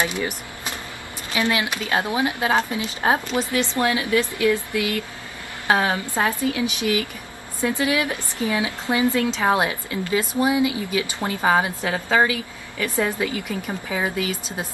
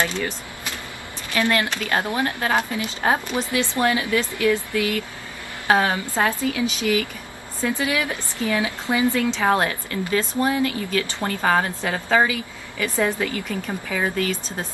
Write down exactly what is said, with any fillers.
I use. And then the other one that I finished up was this one. This is the um, Sassy and Chic Sensitive Skin Cleansing Towelettes. In this one, you get twenty-five instead of thirty. It says that you can compare these to the